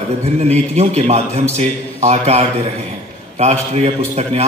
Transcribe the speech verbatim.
विभिन्न नीतियों के माध्यम से आकार दे रहे हैं। राष्ट्रीय पुस्तक न्याय